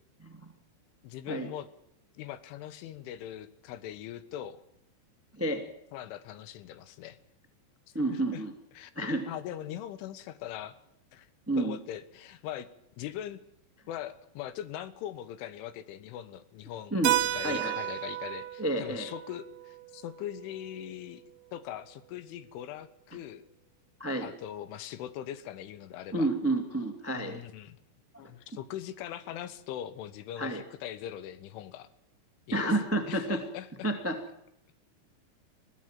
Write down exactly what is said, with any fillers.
自はい。分も今楽しんでるかで言うと、ええ。カナダ楽しんでますね。うん、うん、うん。あ、でも日本も楽しかったなと思っうん。て、まあ自分は、まあちょっと何項目かに分けて日本の、日本うん。はい、がいいか海外がいいかで、はい。え多分え、ええ。食、食事とか、食事娯楽、はい。あと、まあ仕事ですかね、言うのであれうん、ば。うん、うん。はうんうんうい。ん。食事から話すと、もう自分ははい。ひゃく対ゼロで日本がいいです。